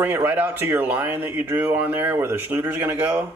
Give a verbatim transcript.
bring it right out to your line that you drew on there where the Schluter's going to go.